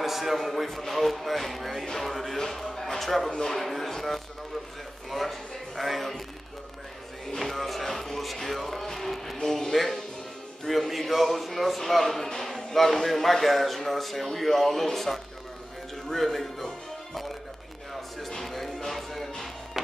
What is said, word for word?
Honestly, I'm away from the whole thing, man. You know what it is. My travel know what it is, you know what I'm saying? I represent Florence. I am the Youth Magazine, you know what I'm saying? Full Scale, Movement, Three Amigos, you know, it's a lot of a lot of me and my guys, you know what I'm saying? We all over South Carolina, man. Just real niggas though. All in that penal system, man, you know what I'm saying?